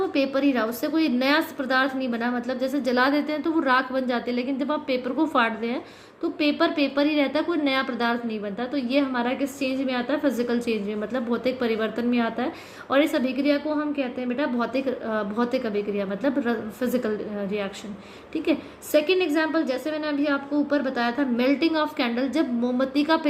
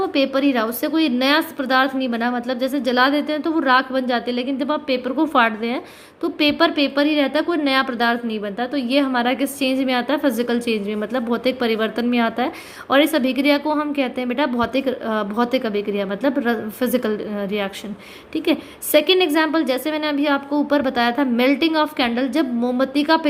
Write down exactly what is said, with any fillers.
वो पेपर ही रहा, उससे कोई नया पदार्थ नहीं बना। मतलब जैसे जला देते हैं तो वो राख बन जाते हैं, लेकिन जब आप पेपर को फाड़ते हैं तो पेपर पेपर ही रहता है, कोई नया पदार्थ नहीं बनता। तो ये हमारा किस चेंज में आता है? फिजिकल चेंज में, मतलब भौतिक परिवर्तन में आता है। और इस अभिक्रिया को हम कहते हैं बेटा भौतिक भौतिक अभिक्रिया, मतलब फिजिकल रिएक्शन। ठीक है। सेकेंड एग्जाम्पल, जैसे मैंने अभी आपको ऊपर बताया था, मेल्टिंग ऑफ कैंडल। जब मोमबत्ती का